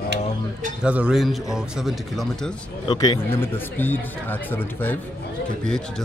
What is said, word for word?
Um, it has a range of seventy kilometers. Okay. We limit the speed at seventy-five K P H. Just